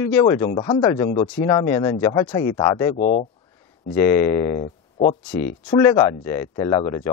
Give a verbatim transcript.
칠 개월 정도, 한 달 정도 지나면은 이제 활착이 다 되고 이제 꽃이 출래가 이제 되려 그러죠.